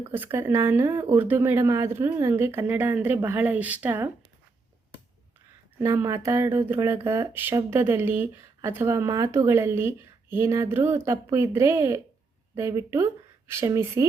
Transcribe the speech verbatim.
ಅದಕ್ಕೋಸ್ಕರ ನಾನು ಉರ್ದು ಮೇಡಮ್ ಆದ್ರೂ ನನಗೆ ಕನ್ನಡ ಅಂದರೆ ಬಹಳ ಇಷ್ಟ. ನಾ ಮಾತಾಡೋದ್ರೊಳಗೆ ಶಬ್ದದಲ್ಲಿ ಅಥವಾ ಮಾತುಗಳಲ್ಲಿ ಏನಾದರೂ ತಪ್ಪು ಇದ್ದರೆ ದಯವಿಟ್ಟು ಕ್ಷಮಿಸಿ.